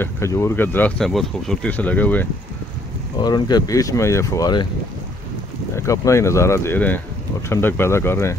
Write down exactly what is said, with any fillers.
खजूर के दरख्त हैं, बहुत खूबसूरती से लगे हुए और उनके बीच में ये फुवारे एक अपना ही नज़ारा दे रहे हैं और ठंडक पैदा कर रहे हैं।